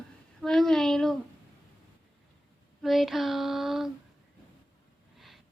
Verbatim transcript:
ว่าไงลูกรวยทอง